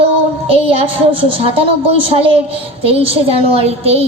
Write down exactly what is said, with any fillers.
এই আঠারোশো সাতানব্বই সালের তেইশে জানুয়ারিতেই